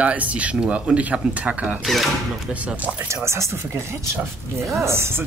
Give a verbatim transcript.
Da ist die Schnur und ich habe einen Tacker. Oder noch besser. Boah, Alter, was hast du für Gerätschaften? Ja. Das ist